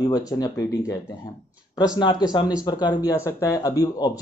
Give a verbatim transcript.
अभिवचन या पैडिंग कहते हैं। प्रश्न आपके सामने इस प्रकार भी आ सकता है, अभी